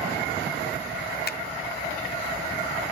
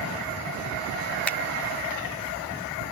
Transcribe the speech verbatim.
(no speech)